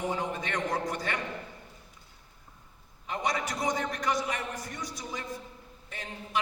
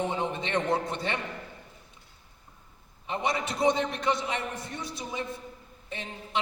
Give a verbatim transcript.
went over there, worked with him. I wanted to go there because I refused to live in